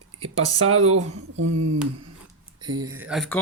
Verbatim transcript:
he pasado un... Eh, I've gone